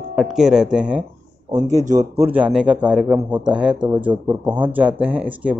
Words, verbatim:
अटके रहते हैं, उनके जोधपुर जाने का कार्यक्रम होता है तो वह जोधपुर पहुंच जाते हैं। इसके